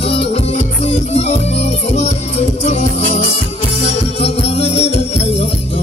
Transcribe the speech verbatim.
(no speech)